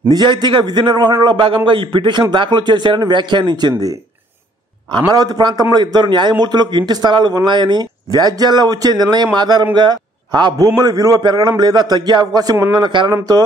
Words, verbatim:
నిజాయితీగా విధి నిర్వహణలో భాగంగా ఈ పిటిషన్ దాఖలు చేశారని వ్యాఖ్యానించింది. అమరావతి ప్రాంతంలో ఇద్దరు న్యాయమూర్తులకు ఇంటి స్థలాలు ఉన్నాయని, వ్యాజ్యాల్లో వచ్చే నిర్ణయం ఆధారంగా ఆ భూముల విలువ పెరగడం లేదా తగ్గే అవకాశం ఉందన్న కారణంతో